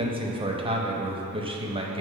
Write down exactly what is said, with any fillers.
fencing for a target with which he might